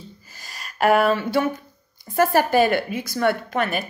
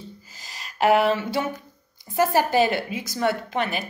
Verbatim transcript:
Euh, donc, ça s'appelle luxemode point net.